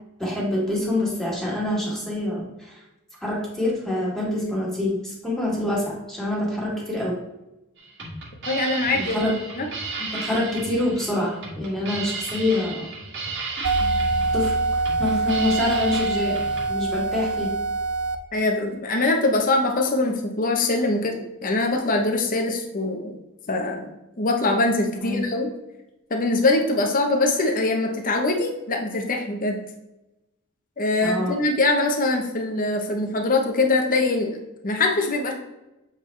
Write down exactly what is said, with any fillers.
بحب البسهم، بس عشان انا شخصيه بتحرك كتير فبلبس بناطيل، بس تكون بناطيل واسعه عشان انا بتحرك كتير قوي. هاي انا معاك بتحرك بتحرك كتير وبسرعه، لان انا شخصيه طفل مش عارفه امشي في جيم، مش برتاح فيه. هي بأمانة بتبقى صعبة خاصة في طلوع السلم وكده، يعني أنا بطلع الدور السادس و... ف... وبطلع بنزل كتير مم. أوي، فبالنسبة لي بتبقى صعبة، بس لما بتتعودي لا بترتاحي بجد. آه، طول اه ما انت قاعدة مثلا في ال- في المحاضرات وكده تلاقي محدش بيبقى